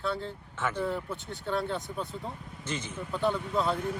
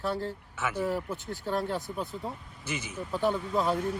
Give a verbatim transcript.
ਦੇਖਾਂਗੇ ਤੇ ਪੁੱਛਗਿੱਛ ਕਰਾਂਗੇ ਆਸੇ ਪਾਸੇ ਤੋਂ ਜੀ ਜੀ ਪਤਾ ਲੱਗੂਗਾ ਹਾਜ਼ਰੀ